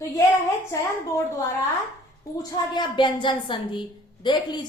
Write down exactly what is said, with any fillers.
तो ये रहे चयन बोर्ड द्वारा पूछा गया व्यंजन संधि। देख लीजिए।